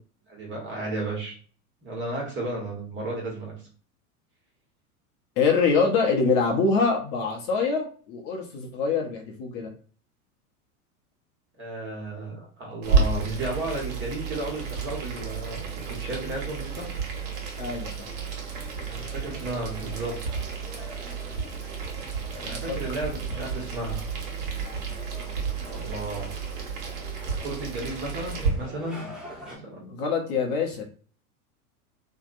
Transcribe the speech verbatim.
عادي بقى، عادي يا باشا. يلا انا هكسب، انا المره دي لازم اكسب. ايه الرياضة اللي بيلعبوها بعصاية وقرص صغير بيحدفوه كده؟ آه الله، مش بيلعبوا على الجليد كده، عمري بيطلعوا بالكوتشات بتاعتهم كده. ايوه صح. مش فاكر اسمها بالظبط. انا فاكر فكر. اللعبه بس مش عارف اسمها. الله. كرة الجليد مثلا مثلا مثلا. غلط يا باشا.